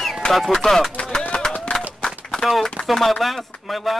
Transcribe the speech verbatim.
That's what's up. So, so my last, my last.